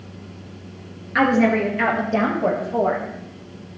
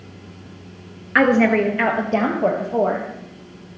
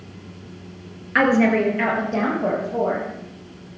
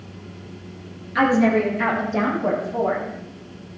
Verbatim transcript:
I was never even out of Downport before.